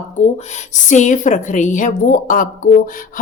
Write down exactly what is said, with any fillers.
आपको सेफ रख रही है, वो आपको